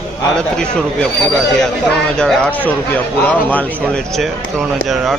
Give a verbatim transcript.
આડત્રીસો રૂપિયા પૂરા થયા, ત્રણ હજાર આઠસો રૂપિયા પૂરા. માલ સોલિડ છે, ત્રણ હજાર આઠસો